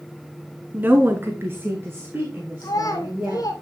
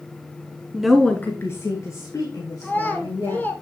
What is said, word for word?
No one could be seen to speak in this garden, yet